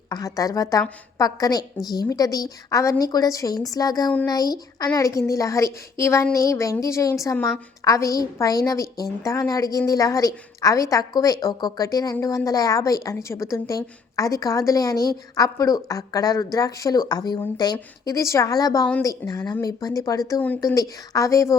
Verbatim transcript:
ఆ తర్వాత పక్కనే ఏమిటది, అవన్నీ కూడా చైన్స్ లాగా ఉన్నాయి అని అడిగింది లహరి. ఇవన్నీ వెండి చైన్స్ అమ్మా, అవి పైనవి ఎంత అని అడిగింది లహరి. అవి తక్కువే, ఒక్కొక్కటి రెండు వందల యాభై అని చెబుతుంటే అది కాదులే అని అప్పుడు అక్కడ రుద్రాక్షలు అవి ఉంటే ఇది చాలా బాగుంది, నానమ్మ ఇబ్బంది పడుతూ ఉంటుంది, అవేవో